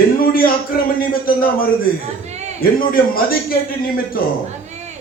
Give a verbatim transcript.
என்னுடைய அக்கிரம நிமித்தம் தான் வருது, என்னுடைய மதிக்கேட்டு நிமித்தம்.